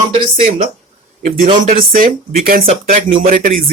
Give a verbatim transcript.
denominator is same, na? If denominator is same, we can subtract numerator easily.